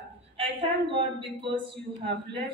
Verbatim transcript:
I thank God because you have left